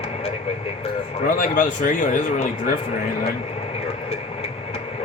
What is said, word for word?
What I like about this radio, it doesn't really drift or anything.